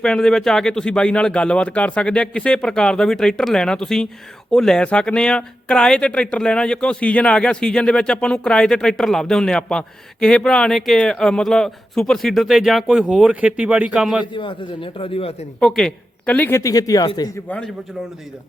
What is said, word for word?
ਪਿੰਡ ਦੇ ਵਿੱਚ ਆ ਕੇ ਤੁਸੀਂ ਬਾਈ ਨਾਲ ਗੱਲਬਾਤ ਕਰ ਸਕਦੇ ਆ। ਕਿਸੇ ਪ੍ਰਕਾਰ ਦਾ ਵੀ ਟਰੈਕਟਰ ਲੈਣਾ ਤੁਸੀਂ ਉਹ ਲੈ ਸਕਦੇ ਆ। ਕਿਰਾਏ ਤੇ ਟਰੈਕਟਰ ਲੈਣਾ ਜੇ ਕਿਉਂ ਸੀਜ਼ਨ ਆ ਗਿਆ, ਸੀਜ਼ਨ ਦੇ ਵਿੱਚ ਆਪਾਂ ਨੂੰ ਕਿਰਾਏ ਤੇ ਟਰੈਕਟਰ ਲੱਭਦੇ ਹੁੰਦੇ ਆਪਾਂ। ਕਿਸੇ ਭਰਾ ਨੇ ਕਿ ਮਤਲਬ ਸੁਪਰ ਸੀਡਰ ਤੇ ਜਾਂ ਕੋਈ ਹੋਰ ਖੇਤੀਬਾੜੀ ਕੰਮ ਓਕੇ ਕੱਲੀ ਖੇਤੀ ਖੇਤੀ ਵਾਸਤੇ